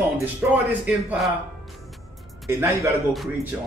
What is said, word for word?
Destroy this empire, and now you got to go create your own.